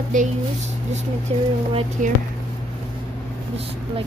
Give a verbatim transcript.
They use this material right here, just like